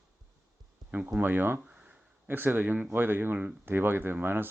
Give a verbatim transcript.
영, 영, x에다 영, y에다 영을 대입하게 되면 마이너스